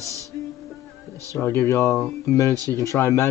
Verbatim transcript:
So I'll give y'all a minute so you can try and match.